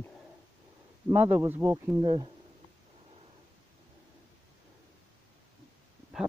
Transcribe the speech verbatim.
Mother was walking the pup